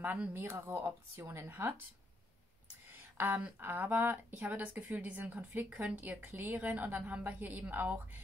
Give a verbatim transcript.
man mehrere Optionen hat. Ähm, aber ich habe das Gefühl, diesen Konflikt könnt ihr klären und dann haben wir hier eben auch